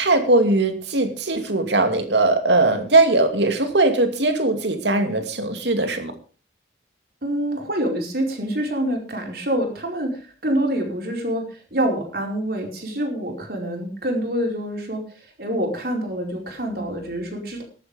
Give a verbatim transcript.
太过于记记住这样的一个呃，但也也是会就接住自己家人的情绪的，是吗？嗯，会有一些情绪上的感受，他们更多的也不是说要我安慰，其实我可能更多的就是说，诶，我看到了就看到了，只是说知道